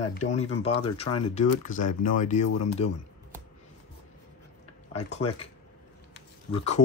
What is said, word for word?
I don't even bother trying to do it because I have no idea what I'm doing. I click record.